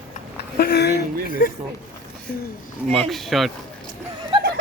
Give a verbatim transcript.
Mugshot.